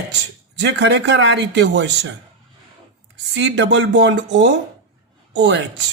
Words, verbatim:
H જે ખરેખર આ રીતે હોય છે સી ડબલ બોન્ડ ઓ ઓ એચ